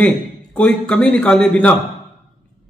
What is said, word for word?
कोई कमी निकाले बिना